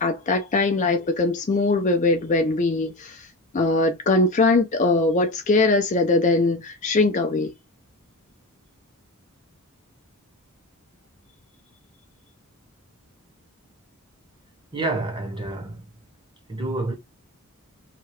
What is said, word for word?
At that time, life becomes more vivid when we uh, confront uh, what scares us rather than shrink away. Yeah, and uh, I do agree.